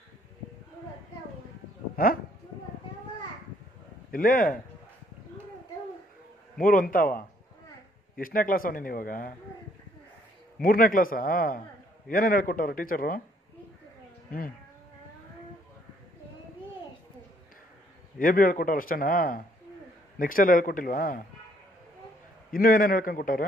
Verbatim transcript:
ಇಲ್ಲಿ ಮೂರು ಅಂತಾವ. ಎಷ್ಟನೇ ಕ್ಲಾಸ್ ನೀನು ಇವಾಗ? ಮೂರನೇ ಕ್ಲಾಸಾ? ಏನೇನು ಹೇಳ್ಕೊಟ್ಟವ್ರು ಟೀಚರು? ಹ್ಞೂ ಎ ಬಿ ಹೇಳ್ಕೊಟ್ಟವ್ರು ಅಷ್ಟೇನಾ? ನೆಕ್ಸ್ಟ್ ಎಲ್ಲ ಹೇಳ್ಕೊಟ್ಟಿಲ್ವಾ? ಇನ್ನೂ ಏನೇನು ಹೇಳ್ಕೊಂಡು ಕೊಟ್ಟವ್ರೆ?